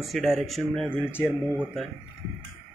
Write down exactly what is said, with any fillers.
उसी डायरेक्शन में wheel chair move होता है।